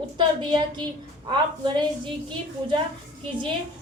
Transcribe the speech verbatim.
उत्तर दिया कि आप गणेश जी की पूजा कीजिए,